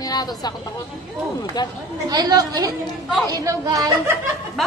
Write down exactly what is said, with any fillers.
Nanato sa ako takot. Oh my God. Hello, hello guys.